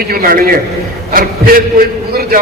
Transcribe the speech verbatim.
क्यों लानी है और फिर कोई उधर